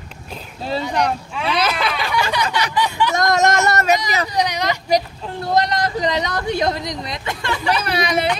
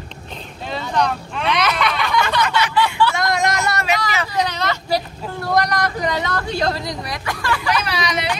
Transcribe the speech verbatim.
หนึ่งสองล่อล่อล่อเม็ดเดียวคืออะไรวะเม็ดมึงรู้ว่าล่อคืออะไรล่อคือโยนเป็นหนึ่งเม็ดไม่มาเลย